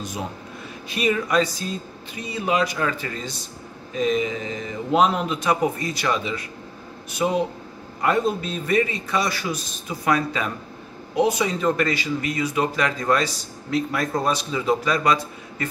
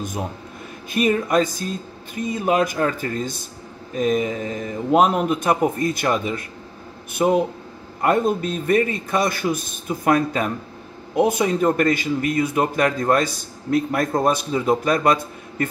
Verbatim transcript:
zone. Here I see three large arteries, uh, one on the top of each other. So I will be very cautious to find them. Also in the operation we use Doppler device, microvascular Doppler, but